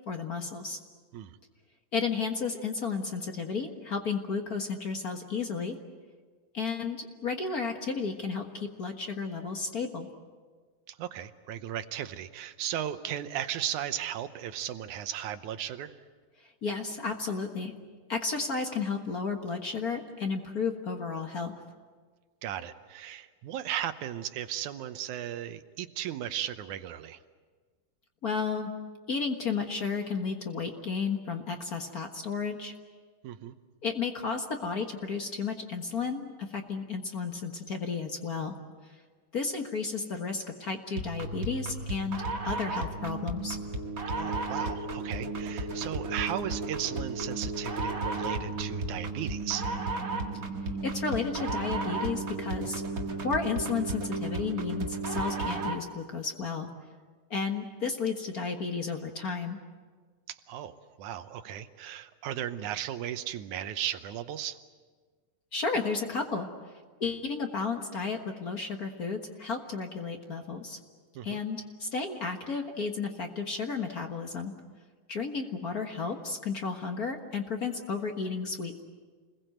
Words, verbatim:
or the muscles. Hmm. It enhances insulin sensitivity, helping glucose enter cells easily, and regular activity can help keep blood sugar levels stable. Okay, regular activity. So, can exercise help if someone has high blood sugar? Yes, absolutely. Exercise can help lower blood sugar and improve overall health. Got it. What happens if someone say eat too much sugar regularly? Well, eating too much sugar can lead to weight gain from excess fat storage. Hmm. It may cause the body to produce too much insulin, affecting insulin sensitivity as well. This increases the risk of type two diabetes and other health problems. Oh, wow. Okay. So, how is insulin sensitivity related to diabetes? It's related to diabetes because poor insulin sensitivity means cells can't use glucose well, and this leads to diabetes over time. Oh, wow. Okay. Are there natural ways to manage sugar levels? Sure, there's a couple. Eating a balanced diet with low sugar foods help to regulate levels, Hmm. and staying active aids in effective sugar metabolism. Drinking water helps control hunger and prevents overeating sweet